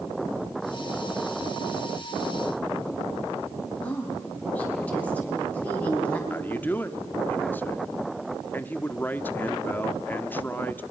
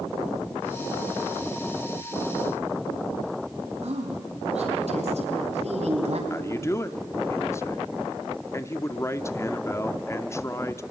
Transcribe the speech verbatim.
How do you do it? He would say. And he would write Annabelle and try to